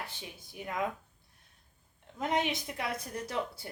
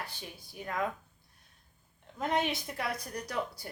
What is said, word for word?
lashes, you know. When I used to go to the doctor,